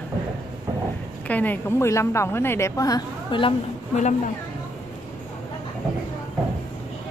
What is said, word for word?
Cây này cũng mười lăm đồng, cái này đẹp quá hả? mười lăm đồng.